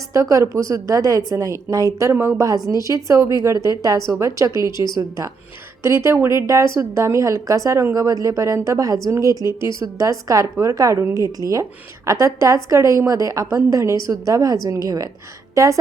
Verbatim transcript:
जास्त करपूसुद्धा द्यायचं नाही, नाहीतर मग भाजणीची चव बिघडते, त्यासोबत चकलीची सुद्धा। तर इथे उडीद डाळसुद्धा मी हलकासा रंग बदलेपर्यंत भाजून घेतली, तीसुद्धा स्कार्पवर काढून घेतली आहे। आता त्याच कढईमध्ये आपण धणेसुद्धा भाजून घेऊयात। त्या